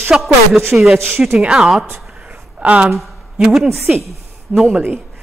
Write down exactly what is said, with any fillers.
shockwave literally that's shooting out, um, you wouldn't see normally.